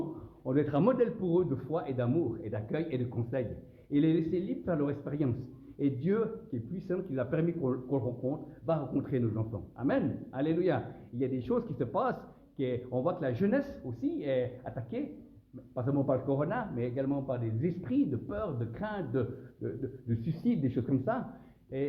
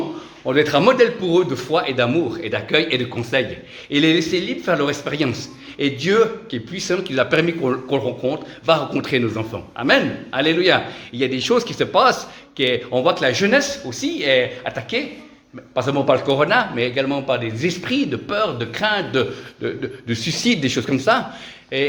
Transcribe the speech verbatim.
On doit être un modèle pour eux de foi et d'amour, et d'accueil et de conseil, et les laisser libres faire leur expérience. Et Dieu, qui est puissant, qui nous a permis qu'on, qu'on le rencontre, va rencontrer nos enfants. Amen. Alléluia. Il y a des choses qui se passent, on voit que la jeunesse aussi est attaquée, pas seulement par le corona, mais également par des esprits de peur, de crainte, de, de, de, de suicide, des choses comme ça. Et